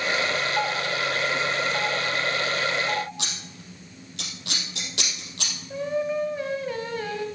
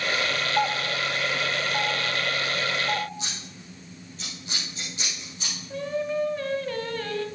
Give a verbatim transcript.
(no speech)